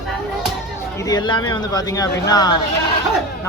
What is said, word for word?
இது எல்லாமே வந்து பார்த்தீங்க அப்படின்னா